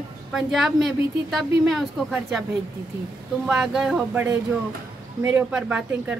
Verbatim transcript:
पंजाब में भी थी तब भी मैं उसको खर्चा भेजती थी। तुम वहाँ गए हो बड़े जो मेरे ऊपर बातें कर